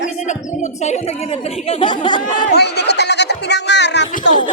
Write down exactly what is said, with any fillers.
Hindi nagdunod sa'yo, nag-i-retry ka na. Oy, hindi ko talaga ito pinangarap ito.